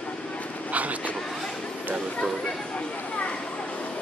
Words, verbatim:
Naruto. Naruto.